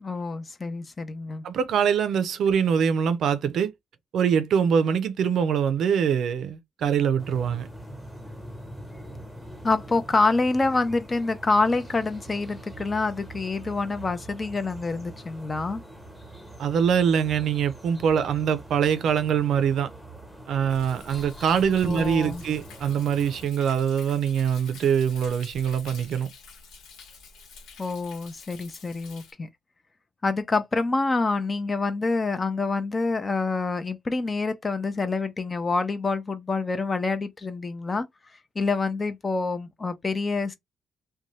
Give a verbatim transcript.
ஓ! சரி, சரிங்க. அப்புறம் காலையில அந்த சூரியன் உதயம்லாம் பார்த்துட்டு, ஒரு எட்டு, ஒன்பது மணிக்கு திரும்ப உங்கள வந்து கரையில விட்டுருவாங்க. அப்போ காலையில வந்துட்டு இந்த காலை கடன் செய்றதுக்குலாம் அதுக்கு ஏதுவான வசதிகள் அங்க இருந்துச்சுங்களா? அதெல்லாம் இல்லங்க. நீங்க எப்பவும் போல அந்த பழைய காலங்கள் மாரி தான். ஆ அங்க காடுகள் ஓ! மாரி இருக்கு. அந்த மாரி விஷயங்கள். அத தான் நீங்க வந்துட்டு உங்களோட விஷயங்கள்லாம் பண்ணிக்கணும். ஓ! சரி, சரி. ஓகே. அதுக்கப்புறமா நீங்க வந்து அங்க வந்து அ எப்படி நேரத்த வந்து செலவிட்டீங்க? வாலிபால், ஃபுட்பால் வெறும் விளையாடிட்டு இருந்தீங்களா? இல்ல வந்து இப்போ அ பெரிய